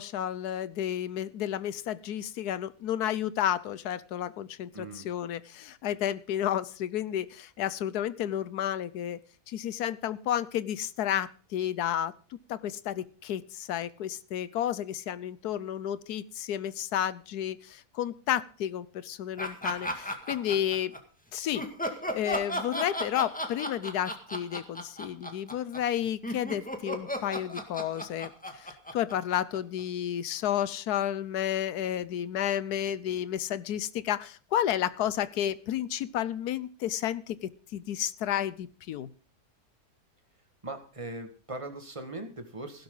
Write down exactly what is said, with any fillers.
social, dei me della messaggistica no non ha aiutato certo la Mh. concentrazione ai tempi nostri, quindi è assolutamente normale che ci si senta un po' anche distratti da tutta questa ricchezza e queste cose che si hanno intorno, notizie, messaggi, contatti con persone lontane. Quindi sì, ehm, vorrei però prima di darti dei consigli, vorrei chiederti un paio di cose. Tu hai parlato di social, me ehm, di meme, di messaggistica. Qual è la cosa che principalmente senti che ti distrae di più? Ma, ehm, paradossalmente forse